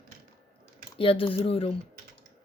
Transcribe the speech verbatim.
Jadę z rurą.